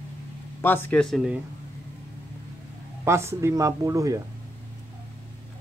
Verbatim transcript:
Pas guys, ini pas lima puluh ya.